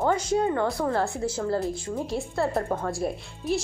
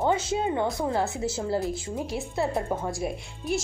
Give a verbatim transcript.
और शेयर नौ सौ उनासी दशमलव एक शून्य के स्तर पर पहुंच गए। ये